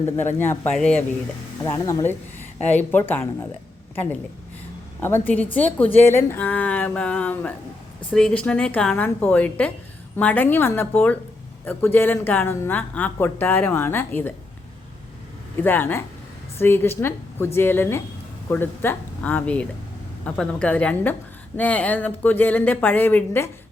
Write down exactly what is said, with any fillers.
കൊണ്ട് നിറഞ്ഞ ആ പഴയ വീട് അതാണ് നമ്മൾ ഇപ്പോൾ കാണുന്നത്, കണ്ടില്ലേ? അപ്പം തിരിച്ച് കുചേലൻ ശ്രീകൃഷ്ണനെ കാണാൻ പോയിട്ട് മടങ്ങി വന്നപ്പോൾ കുചേലൻ കാണുന്ന ആ കൊട്ടാരമാണ് ഇത്. ഇതാണ് ശ്രീകൃഷ്ണൻ കുചേലന് കൊടുത്ത ആ വീട്. അപ്പം നമുക്കത് രണ്ടും കുചേലൻ്റെ പഴയ വീടിൻ്റെ